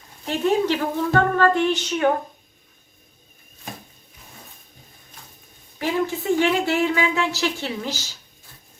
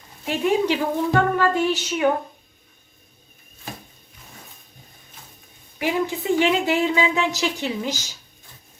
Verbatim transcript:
Dediğim gibi undan una değişiyor. Benimkisi yeni değirmenden çekilmiş.